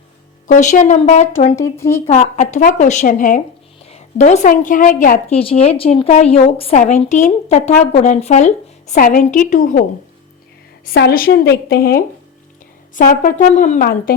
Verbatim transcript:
Question number तेईस का अथवा क्वेश्चन है, दो संख्याएं ज्ञात कीजिए जिनका योग सत्रह तथा गुणनफल बहत्तर हो। सॉल्यूशन देखते हैं। सर्वप्रथम हम मानते हैं